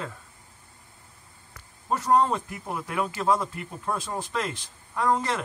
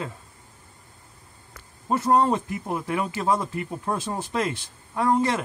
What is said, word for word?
What's wrong with people that they don't give other people personal space? I don't get it.